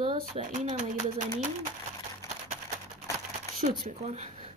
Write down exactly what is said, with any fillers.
و اینم اگه بزنیم شوت میکنه.